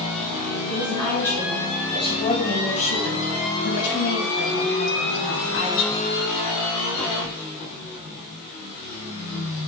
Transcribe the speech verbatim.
He was an Irishwoman, but she bore the name of Schubert, from which her name fled when her husband was not an Irishman.